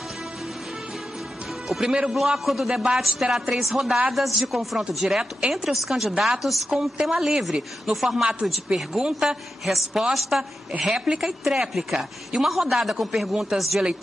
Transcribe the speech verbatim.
O primeiro bloco do debate terá três rodadas de confronto direto entre os candidatos com um tema livre, no formato de pergunta, resposta, réplica e tréplica. E uma rodada com perguntas de eleitores